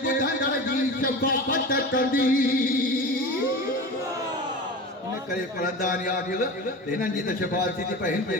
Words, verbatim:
शफाअत कंदी इन करे परदान आखिल हिननि जी त शफाअत थी थी पर हिन जे